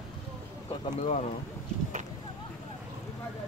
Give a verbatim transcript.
Tak kamera, no.